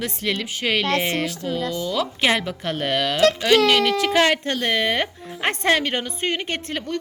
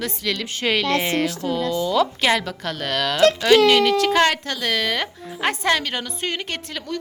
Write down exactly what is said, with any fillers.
da silelim şöyle. Hop gel bakalım. Önlüğünü çıkartalım. Ay sen bir onu suyunu getirelim.